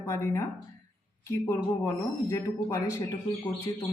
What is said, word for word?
পারি না, কি করব বলো, যেটুকু পারি সেটুকুই করছি।